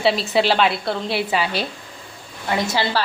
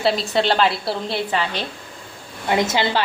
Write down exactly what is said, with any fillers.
आता मिक्सरला बारीक करून घ्यायचा आहे आणि छान